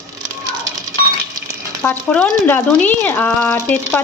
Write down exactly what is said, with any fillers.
পাঁচফোড়ন, রাঁধুনি আর তেজপাতা